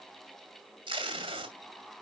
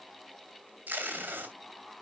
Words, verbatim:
(no speech)